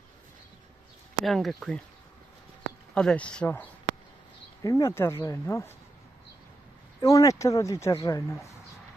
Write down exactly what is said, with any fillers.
E anche qui. Adesso il mio terreno è un ettaro di terreno.